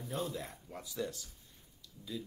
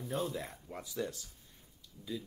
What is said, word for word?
know that. Watch this. Did